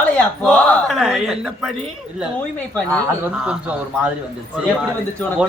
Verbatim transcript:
தூய்மை பணி அது வந்து கொஞ்சம் ஒரு மாதிரி வந்துருச்சு. எப்படி வந்துச்சு